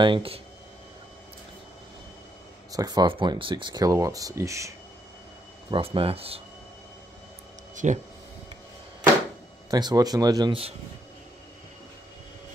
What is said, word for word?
Tank. It's like five point six kilowatts ish, rough maths. So yeah, thanks for watching, legends.